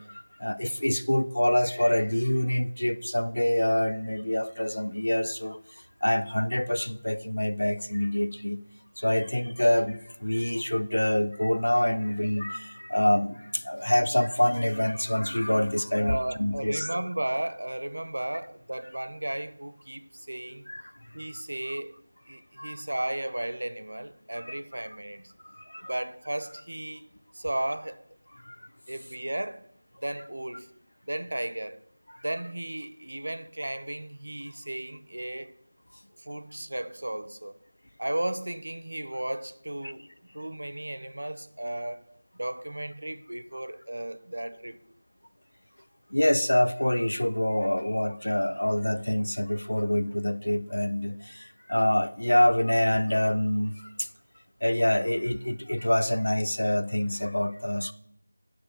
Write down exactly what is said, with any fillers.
Uh, if a school call us for a reunion trip someday, uh, maybe after some years, so I am one hundred percent packing my bags immediately. So I think um, we should uh, go now and we'll um, have some fun events once we got this kind of Uh, chances. remember, uh, remember that one guy who keeps saying he say he, he saw a wild animal every five minutes, but first he saw a bear, then wolf, then tiger, then he even climbing he saying a footsteps also. I was thinking he watched too too many animals uh, documentary before uh, that trip. Yes, of course, you should wa- watch uh, all the things uh, before going to the trip. And uh, yeah, Vinay, and um, uh, yeah, it, it, it it was a nice uh, things about the